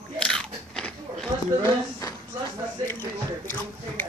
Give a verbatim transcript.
Plus the, plus the sick picture.